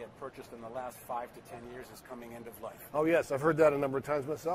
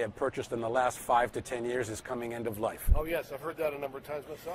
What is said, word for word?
had purchased in the last five to ten years is coming end of life. Oh yes, I've heard that a number of times myself.